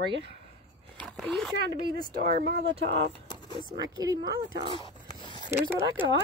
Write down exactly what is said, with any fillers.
Are you? Are you trying to be the star Molotov? This is my kitty Molotov. Here's what I got.